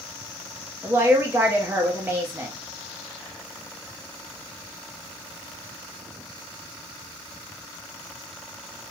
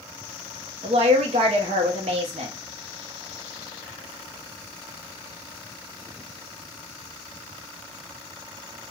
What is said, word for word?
The lawyer regarded her with amazement.